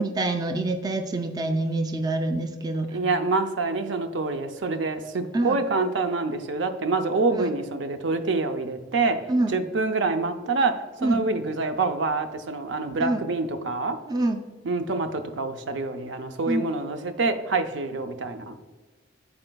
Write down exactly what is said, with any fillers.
みたいの入れたやつみたいなイメージがあるんですけど。いや、まさにその通りです。それですっごい簡単なんですよ。だってまずオーブンにそれでトルティーヤを入れて、うん、じゅっぷんぐらい待ったらその上に具材をバババーってそのあのブラックビーンとか、うんうん、トマトとかをしたようにあのそういうものを乗せて、はい終了みたいな。